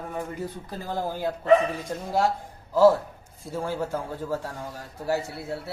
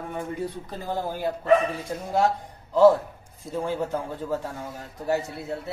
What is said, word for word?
मैं video shoot करने वाला वहीं आपको सीधे ले चलूंगा और सीधे वहीं बताऊंगा जो बताना होगा। तो गाइस चलिए चलते हैं।